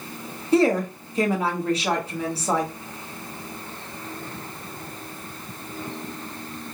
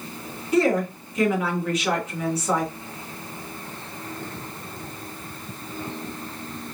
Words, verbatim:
Here came an angry shout from inside.